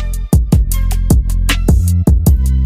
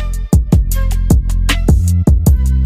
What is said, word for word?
(no speech)